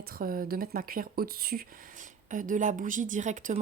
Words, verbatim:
de mettre ma cuillère au-dessus de la bougie directement.